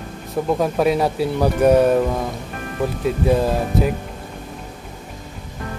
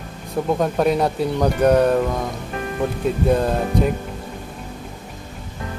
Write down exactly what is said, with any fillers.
Subukan pa rin natin mag uh, voltage uh, check.